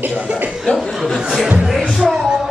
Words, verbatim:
Nope.